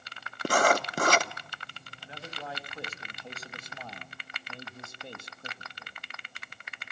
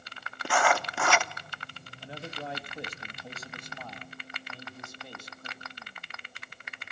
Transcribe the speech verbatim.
Another dry twist in place of a smile made his face crooked.